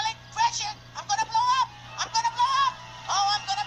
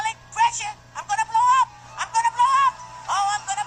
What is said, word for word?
Question. I'm gonna blow up. I'm gonna blow up. Oh, I'm gonna